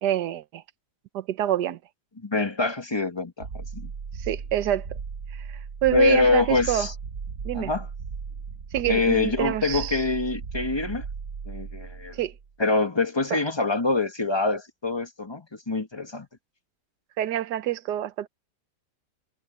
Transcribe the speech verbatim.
eh, un poquito agobiante. Ventajas y desventajas, ¿no? Sí, exacto. Pues muy bien, Pero Francisco, pues, dime. ajá. Sí, que Eh, yo tenemos... tengo que, que irme, eh, Sí, pero después pues, seguimos hablando de ciudades y todo esto, ¿no? Que es muy interesante. genial, Francisco. Hasta